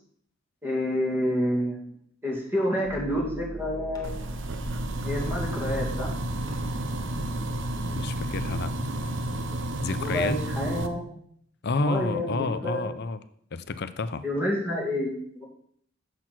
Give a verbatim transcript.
إيه... في اغنيه كانت بيقول ذكريات، هي اسمها ذكريات صح؟ مش فاكرها لا. ذكريات. وبعيش حياه اه اه اه وغير اه افتكرتها. هي اغنيه اسمها ايه؟